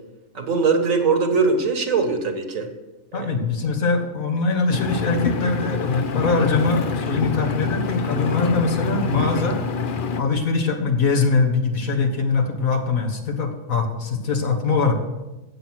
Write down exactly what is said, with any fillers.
Ya bunları direkt orada görünce şey oluyor tabii ki. Tabii biz mesela online alışveriş erkeklerde para harcama şeyini tahmin ederken kadınlar da mesela mağaza alışveriş yapma, gezme, bir dışarıya kendini atıp rahatlamaya, stres, at, stres atma olarak